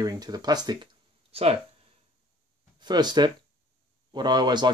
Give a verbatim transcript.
adhering to the plastic. So, first step, what I always like